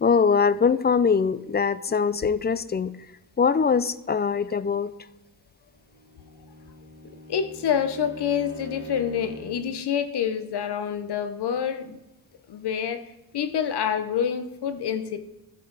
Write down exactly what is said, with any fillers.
Oh, urban farming. That sounds interesting. What was uh, it about? It's uh, showcased different initiatives around the world where people are growing food in cities.